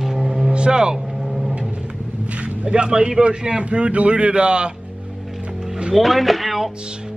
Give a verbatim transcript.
So, I got my Evo shampoo diluted uh, one ounce